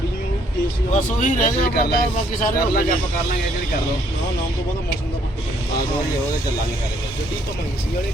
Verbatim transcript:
बस वही रह गया कर लांगे बाकी सारे कर लांगे आप कर लांगे ਜਿਹੜੀ ਕਰ ਲਓ ਨਾ ਨਾਮ ਤੋਂ ਬਾਅਦ ਮੌਸਮ ਦਾ ਫਰਕ ਪੈਂਦਾ ਆ ਦੋ ਹੀ ਹੋਵੇ ਚੱਲਾਂਗੇ ਸਾਰੇ ਗੱਡੀ ਕਮਾਈ ਸੀ ਵਾਲੇ